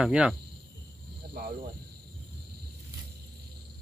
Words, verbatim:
À, như nào? Hết màu luôn.